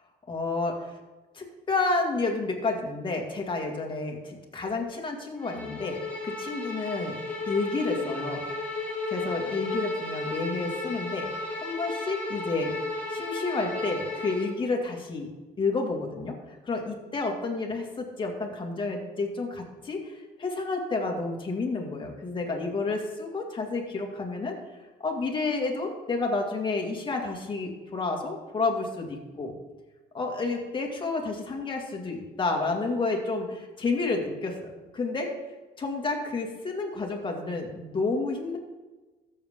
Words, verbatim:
어 특별한 이야기는 몇 가지 있는데 제가 예전에 지 가장 친한 친구가 있는데 그 친구는 일기를 써요. 그래서 일기를 보면 매일매일 쓰는데 한 번씩 이제 심심할 때 그 일기를 다시 읽어 보거든요. 그럼 이때 어떤 일을 했었지, 어떤 감정이었지 좀 같이 회상할 때가 너무 재밌는 거예요. 그래서 내가 이거를 쓰고 자세히 기록하면은 어 미래에도 내가 나중에 이 시간에 다시 돌아와서 돌아볼 수도 있고 어 이 '내 추억을 다시 상기할 수도 있다.'라는 거에 좀 재미를 느꼈어요. 근데 정작 그 쓰는 과정까지는 너무 힘든